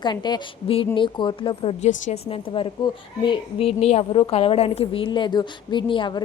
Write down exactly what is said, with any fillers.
కంటే వీడిని కోర్టులో ప్రొడ్యూస్ చేసినంత వరకు మీ వీడిని ఎవరు కలవడానికి వీల్లేదు. వీడిని ఎవరు